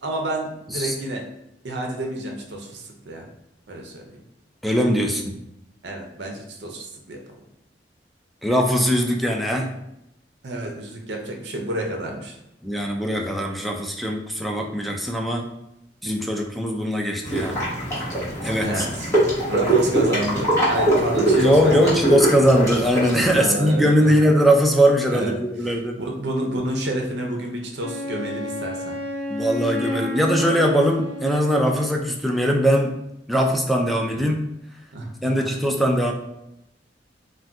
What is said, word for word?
Ama ben direkt yine ihanet edemeyeceğim Cheetos fıstıklı ya. Öyle söyleyeyim. Öyle mi diyorsun? Evet, bence Cheetos fıstıklı yapalım. Rafız üzdük yani ha? Evet, üzüldük, yapacak bir şey, buraya kadarmış. Yani buraya kadarmış Rafız'cığım, kusura bakmayacaksın ama bizim çocukluğumuz bununla geçti ya. Evet. Rafız kazandı. Yok yok, Çitos kazandı. Aynen. Senin gönlünde yine de Rafız varmış herhalde. Bu, bunu, bunun şerefine bugün bir Çitos gömelim istersen. Vallahi gömelim. Ya da şöyle yapalım. En azından Rafız'a küstürmeyelim. Ben Rafız'tan devam edeyim. Sen de Çitos'tan devam.